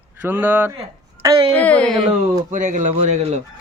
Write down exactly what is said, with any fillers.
সুন্দর, এই পড়ে গেল পড়ে গেল পড়ে গেল